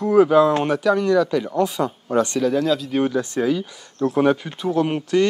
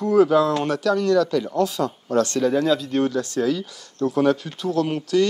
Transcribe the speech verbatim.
coup, eh ben, on a terminé l'appel. Enfin, voilà, c'est la dernière vidéo de la série. Donc on a pu tout remonter.